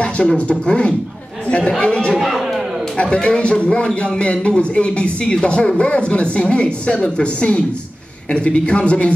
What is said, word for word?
bachelor's degree. At the age of, at the age of one, young man knew his A B Cs. The whole world's gonna see he ain't settling for C's. And if he becomes a musician,